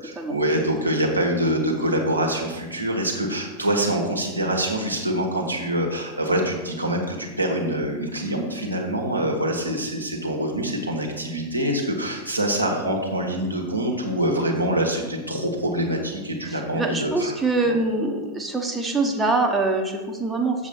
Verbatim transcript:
Totalement. Ouais, donc il y a pas eu de de collaboration future. Est-ce que toi, c'est en considération justement quand tu, heu, voilà, tu te dis quand même que tu perds une, heu, une cliente finalement, heu, voilà, c'est c'est c'est ton revenu, c'est ton activité. Est-ce que ça, ça rentre en ligne de compte ou, heu, vraiment là, c'était trop problématique et tu n'as pas Bah, envie je de le pense faire? que, mmh, sur ces choses-là, heu, je fonctionne vraiment au